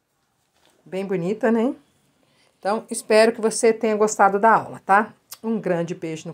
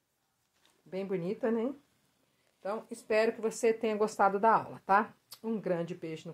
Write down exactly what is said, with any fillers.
Bem bonita, né? Então, espero que você tenha gostado da aula, tá? Um grande beijo no